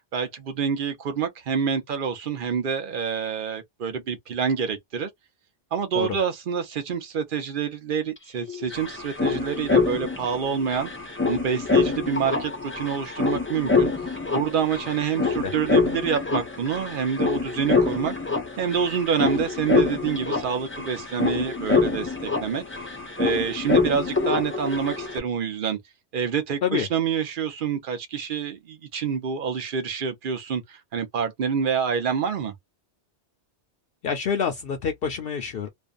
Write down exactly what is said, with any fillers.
Belki bu dengeyi kurmak hem mental olsun hem de, eee, böyle bir plan gerektirir. Ama doğru Doğru. aslında seçim stratejileri se seçim stratejileriyle böyle pahalı olmayan ama besleyici de bir market rutini oluşturmak mümkün. Burada amaç, hani, hem sürdürülebilir yapmak bunu hem de o düzeni kurmak hem de uzun dönemde senin de dediğin gibi sağlıklı beslenmeyi böyle desteklemek. Eee, şimdi birazcık daha net anlamak isterim o yüzden. Evde tek Tabii. başına mı yaşıyorsun? Kaç kişi i için bu alışverişi yapıyorsun? Hani, partnerin veya ailen var mı? Ya, şöyle aslında tek başıma yaşıyorum.